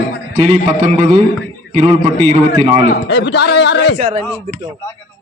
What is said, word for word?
தெளி பத்தொன்பது இருள்பட்டு இருபத்தி நாலு